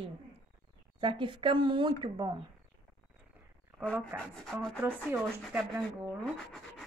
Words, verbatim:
Isso aqui fica muito bom. Vou colocar isso. Então, eu trouxe hoje de quebrangulo.